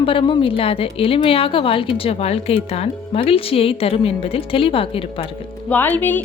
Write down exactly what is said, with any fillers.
ஆடம்பரமும் இல்லாத எளிமையாக வாழ்கின்ற வாழ்க்கை தான் மகிழ்ச்சியை தரும் என்பதில் தெளிவாக இருப்பார்கள். வாழ்வில்